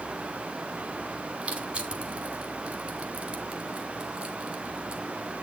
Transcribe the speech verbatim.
(no speech)